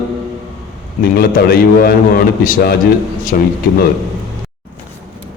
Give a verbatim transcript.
നിങ്ങളെ തടയുവാനുമാണ് പിശാച് ശ്രമിക്കുന്നത്.